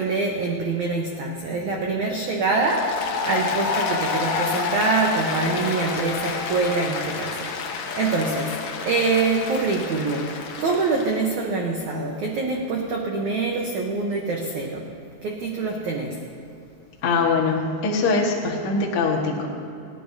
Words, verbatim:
en primera instancia. Es la primera llegada al puesto que te quieres presentar, compañía, empresa, escuela, en este caso. Entonces, eh, currículum. ¿Cómo lo tenés organizado? ¿Qué tenés puesto primero, segundo y tercero? ¿Qué títulos tenés? Ah, bueno, eso es bastante caótico.